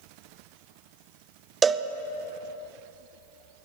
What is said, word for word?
(no speech)